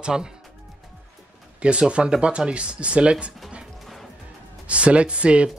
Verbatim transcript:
button. Okay, so from the button you select select save